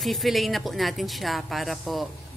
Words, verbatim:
Fifilet na po natin siya para po